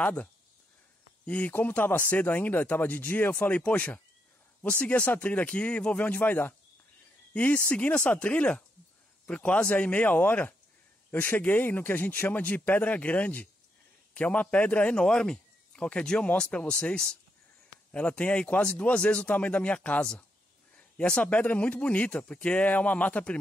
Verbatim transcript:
nada. E como tava cedo ainda, tava de dia, eu falei, poxa, vou seguir essa trilha aqui e vou ver onde vai dar. E seguindo essa trilha, por quase aí meia hora, eu cheguei no que a gente chama de Pedra Grande, que é uma pedra enorme. Qualquer dia eu mostro para vocês. Ela tem aí quase duas vezes o tamanho da minha casa. E essa pedra é muito bonita, porque é uma mata primária.